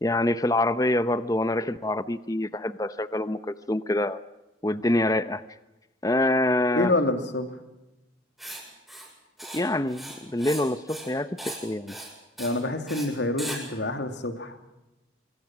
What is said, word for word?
يعني في العربية برضو وأنا راكب عربيتي بحب أشغل أم كلثوم كده والدنيا رايقة. بالليل آه. ولا بالصبح؟ يعني بالليل ولا الصبح، يعني تفرق إيه يعني. يعني انا بحس ان فيروز بتبقى احلى الصبح.